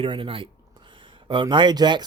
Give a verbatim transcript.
later in the night. Uh, Nia Jax